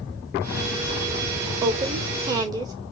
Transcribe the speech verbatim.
open-handed